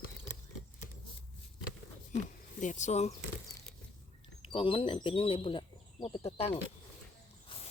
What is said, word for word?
แดดซองกล่องมันเป็นยังไงบุญละว่าเป็นตะตั้ง